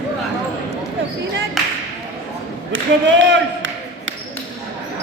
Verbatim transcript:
Let's go, boys!